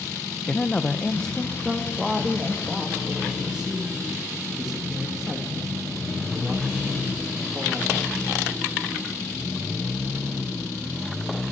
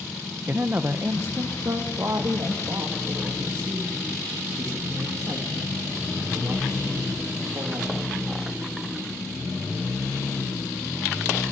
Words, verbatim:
In another instant, the body dropped into the sea. Disappeared suddenly, once and forever.